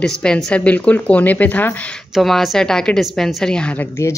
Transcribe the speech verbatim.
Dispenser बिल्कुल कोने पे था तो वहाँ से हटा के डिस्पेंसर यहाँ रख दिया।